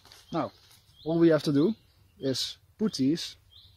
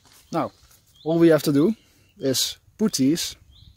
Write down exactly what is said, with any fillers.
Now, all we have to do is put these